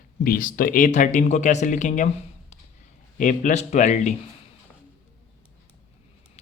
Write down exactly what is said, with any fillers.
बीस। तो ए थर्टीन को कैसे लिखेंगे हम, ए प्लस ट्वेल्व डी,